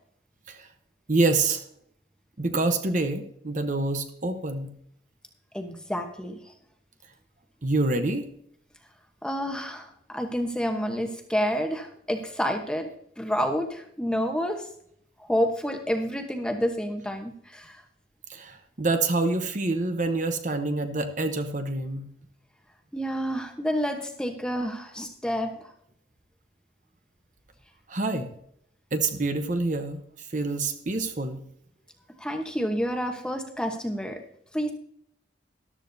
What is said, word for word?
Yes, because today the doors open. Exactly. You ready? Uh, I can say I'm only scared, excited, proud, nervous, hopeful, everything at the same time. That's how you feel when you're standing at the edge of a dream. Yeah, then let's take a step. Hi, it's beautiful here, feels peaceful. Thank you. You're our first customer. Please.